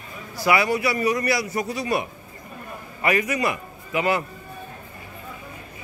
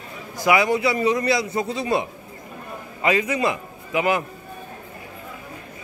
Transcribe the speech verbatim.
Saim hocam yorum yazmış, okudun mu? Ayırdın mı? Tamam.